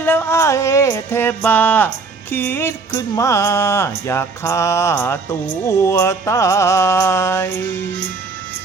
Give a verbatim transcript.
แล้วไอ้แทบบ้าคิดขึ้นมาอยากฆ่าตัวตาย